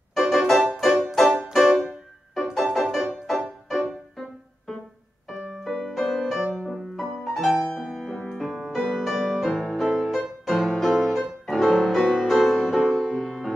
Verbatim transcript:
(no speech)